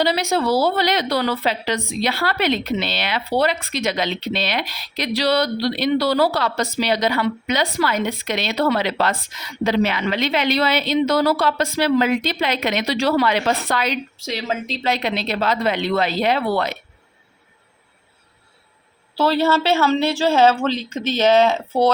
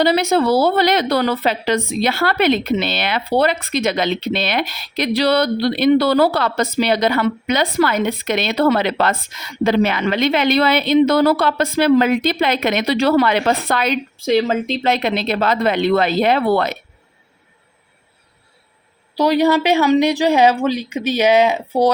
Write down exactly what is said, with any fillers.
दोनों में से वो वाले दोनों फैक्टर्स यहाँ पे लिखने हैं, फोर एक्स की जगह लिखने हैं कि जो इन दोनों को आपस में अगर हम प्लस माइनस करें तो हमारे पास दरमियान वाली वैल्यू आए, इन दोनों को आपस में मल्टीप्लाई करें तो जो हमारे पास साइड से मल्टीप्लाई करने के बाद वैल्यू आई है वो आए। तो यहाँ पे हमने जो है वो लिख दिया है फोर